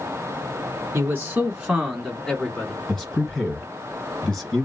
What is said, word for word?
He was so fond of everybody. Was prepared. This